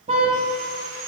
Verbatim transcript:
(no speech)